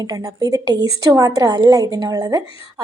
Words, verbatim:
ണ്ട്. അപ്പോൾ ഇത് ടേസ്റ്റ് മാത്രമല്ല ഇതിനുള്ളത്,